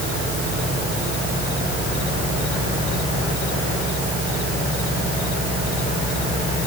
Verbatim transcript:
(no speech)